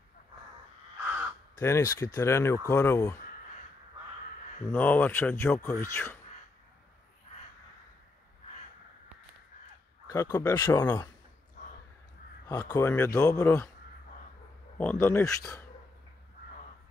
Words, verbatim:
Teniski tereni u korovu. Novača Đokoviću. Kako beše ono? Ako vam je dobro, onda ništa.